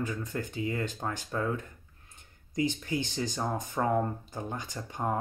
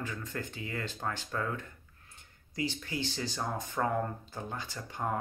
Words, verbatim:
one hundred fifty years by Spode. These pieces are from the latter part